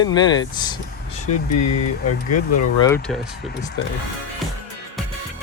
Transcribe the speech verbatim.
ten minutes should be a good little road test for this thing.